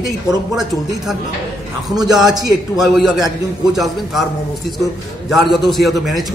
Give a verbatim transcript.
এই পরম্পরা চলতেই থাকবে। এখনো যা আছি একটু ভাই ওই একজন কোচ আসবেন, তার মস্তিষ্ক যার যত সে যত ম্যানেজ